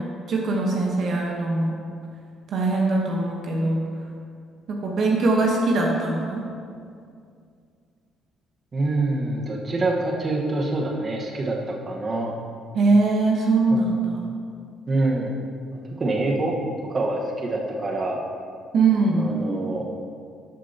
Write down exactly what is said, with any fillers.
塾の先生やるのも大変だと思うけど、結構勉強が好きだったの？うーん、どちらかというとそうだね、好きだったかな。へえ、そうなんだ。うん。ま、特に英語とかは好きだったから、うあん。の